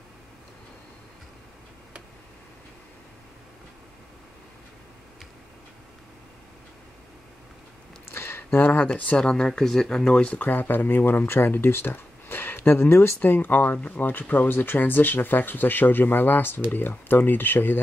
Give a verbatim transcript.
Now I don't have that set on there because it annoys the crap out of me when I'm trying to do stuff. Now the newest thing on Launcher Pro is the transition effects, which I showed you in my last video. Don't need to show you that.